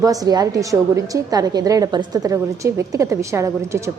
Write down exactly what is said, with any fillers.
Boss reality show గురించి, తనకు ఎదురైన పరిస్థితుల గురించి, వ్యక్తిగత విషయాల గురించి చెప్తారు.